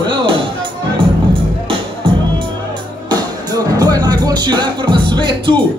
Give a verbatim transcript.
Kdo je najboljši reper na svetu?